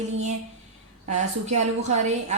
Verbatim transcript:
लिए सूखे आलू बुखारे।